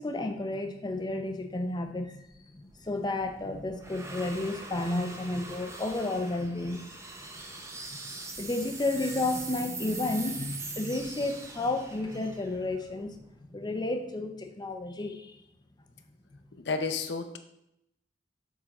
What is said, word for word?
could encourage healthier digital habits so that uh, this could reduce burnout and improve overall well-being. Digital detox might even reshape how future generations relate to technology. That is so